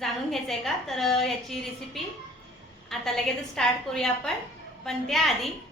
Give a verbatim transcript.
जाणून घ्यायचं आहे का? तर याची रेसिपी आता लगेच स्टार्ट करूया आपण, पण त्याआधी